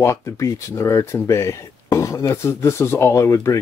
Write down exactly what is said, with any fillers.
walk the beach in the Raritan Bay. And this is, this is all I would bring.